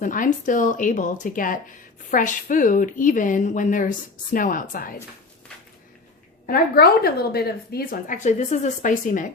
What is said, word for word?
then I'm still able to get fresh food even when there's snow outside. And I've grown a little bit of these ones. Actually, this is a spicy mix.